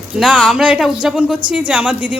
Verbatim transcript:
না আমরা এটা উদযাপন করছি যে আমার দিদি